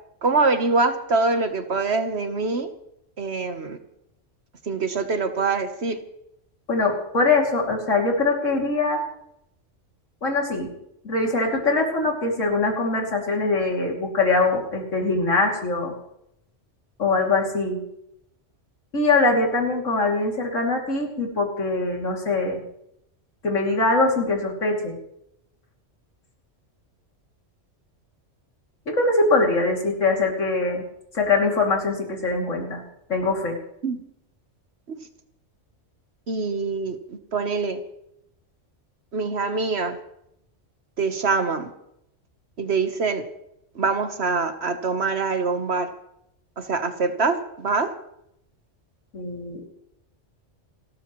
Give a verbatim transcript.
¿Cómo averiguas todo lo que podés de mí em, sin que yo te lo pueda decir? Bueno, por eso, o sea, yo creo que iría, bueno, sí, revisaré tu teléfono, que si algunas conversaciones de buscaría o- este, el gimnasio o algo así. Y hablaría también con alguien cercano a ti, tipo que, no sé, que me diga algo sin que sospeche. Yo creo que sí podría decirte hacer que sacar la información sin que se den cuenta. Tengo fe. Y ponele, mis amigas te llaman y te dicen, vamos a, a tomar algo a un bar. O sea, ¿aceptas? ¿Vas? Mm,